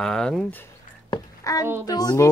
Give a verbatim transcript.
And, and